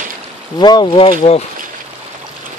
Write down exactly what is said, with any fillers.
वाह वाह वाह।